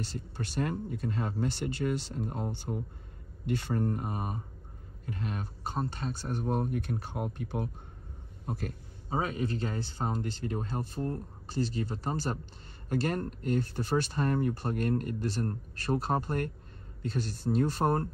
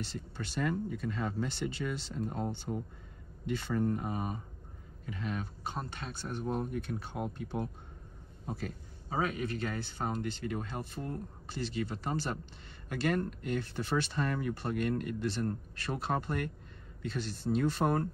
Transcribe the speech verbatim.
basic percent. You can have messages and also different uh, you can have contacts as well. You can call people. Okay, all right, if you guys found this video helpful, please give a thumbs up. Again, if the first time you plug in it doesn't show CarPlay because it's a new phone,